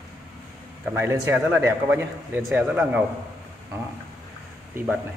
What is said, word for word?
Cặp này lên xe rất là đẹp các bác nhé, lên xe rất là ngầu. Đó, đi bật này,